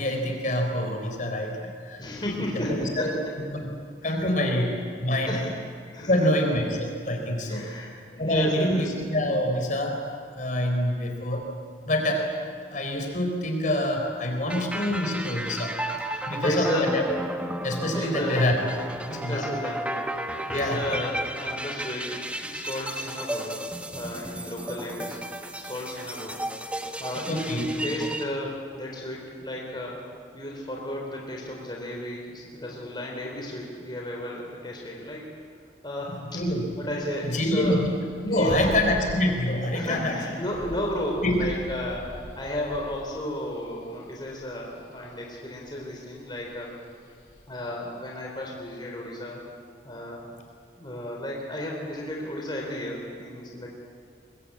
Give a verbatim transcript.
Yeah, I think uh, oh, he's a writer. Yeah, because uh, come to my mind, even knowing myself, I think so. But I Yes, didn't visit uh, Odisha uh, in before. But uh, I used to think uh, I want to visit Odisha because of the yes, temple, especially the Dehra actually. yes, yes. It's Yeah, uh, on the stage. It's called Sinhabad, uh, in local language. It's called Sinhabad. Uh, if you okay. taste uh, that sweet, like uh, you will forget the taste of jalebi, rasgulla, and any sweet you have ever tasted. Like, uh, Okay. what I say, it's a Jalebi. No, I yes, can't accept it, bro. I can't accept no, no, bro. it. Like, uh, I have uh, also notices uh, and experiences this thing. Like, uh, uh, when I first visited Odisha, uh, uh, like I have visited Odisha every year in like